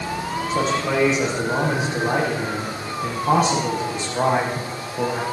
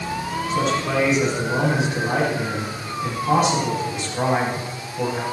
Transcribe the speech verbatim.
Such praise as the Romans delight in, impossible to describe for